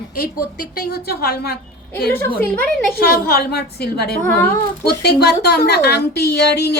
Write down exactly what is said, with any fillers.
এই প্রত্যেকটাই হচ্ছে হলমার্ক, এগুলো সব সিলভারের নাকি? সব হলমার্ক সিলভারের ঘড়ি। প্রত্যেকবার তো আমরা আংটি, ইয়ারিং